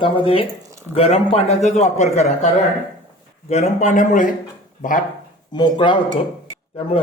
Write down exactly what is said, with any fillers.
त्यामध्ये गरम पाण्याचाच वापर करा, कारण गरम पाण्यामुळे भात मोकळा होतो. त्यामुळे